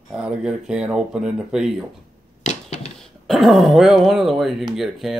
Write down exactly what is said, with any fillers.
How to get a can open in the field. Well, one of the ways you can get a can